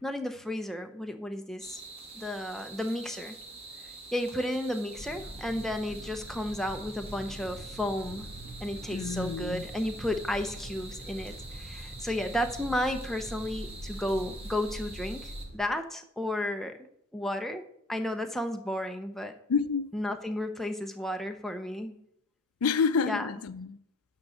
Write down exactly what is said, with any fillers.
not in the freezer. What i- what is this? The the mixer. Yeah, you put it in the mixer and then it just comes out with a bunch of foam and it tastes so good and you put ice cubes in it. So yeah, that's my personally to go go to drink. That or water. I know that sounds boring, but nothing replaces water for me. Yeah. That's amazing.